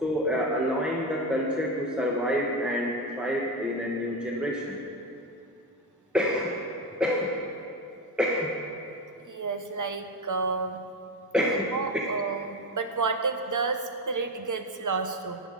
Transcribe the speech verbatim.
so uh, allowing the culture to survive and thrive in a new generation. Yes, like, um, you know, um, but what if the spirit gets lost too?